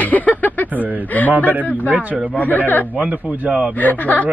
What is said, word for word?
The mom better be rich or the mom better have a wonderful job, yo. For real.